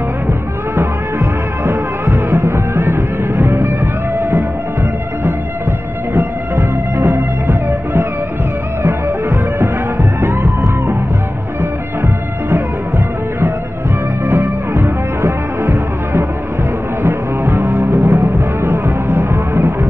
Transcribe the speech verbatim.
(no speech)